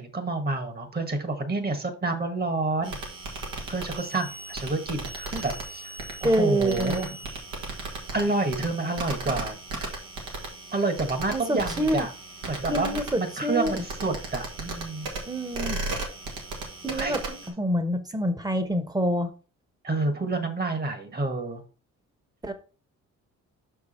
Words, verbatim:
ก็เมาๆเนาะเพื่อนฉันก็บอกว่าเนี่ยเนี่ยซดน้ำร้อนๆเพื่อนฉันก็สั่งฉันก็กินคือแบบโอ้โหอร่อยเธอมันอร่อยกว่าอร่อยกว่ามาม่าต้มยำอีกอะเหมือนแบบว่ามันเครื่องมันสดอะกินแบบโอ้โหเหมือนแบบสมุนไพรถึงคอเออพูดแล้วน้ำลายไหลเธอ